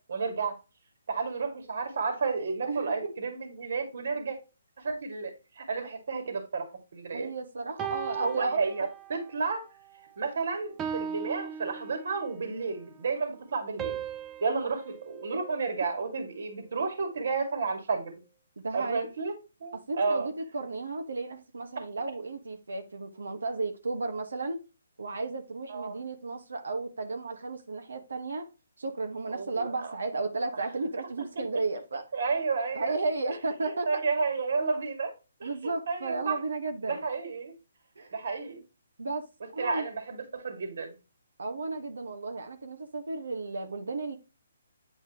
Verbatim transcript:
ونرجع. تعالوا نروح مش عارفه عارفه ناكل ايس كريم من هناك ونرجع. عارفه ال- انا بحسها كده بصراحه اسكندريه. هي الصراحة اه هو أصل هي بتطلع مثلا في الدماغ في لحظتها، وبالليل دايما بتطلع بالليل. يلا نروح ونروح ونرجع، وتبقي بتروحي وترجعي مثلا على الفجر. ده عارفه حقيقي. انت؟ اصل انت لو اه جيتي تقارنيها تلاقي نفسك مثلا لو انت في في في منطقة زي اكتوبر مثلا وعايزة تروحي اه مدينة نصر او التجمع الخامس الناحية التانية، شكرا، هم نفس الاربع اه ساعات او الثلاث ساعات اللي انت رحتي فيهم اسكندرية. ف ايوه ايوه فهي هي هي هي يلا بينا. بالظبط، ايوه فيلا صح، بينا ده جدا. حقيقي، ده حقيقي. بس بس لا انا انا بحب السفر جدا. او انا جدا والله، انا كان نفسي اسافر البلدان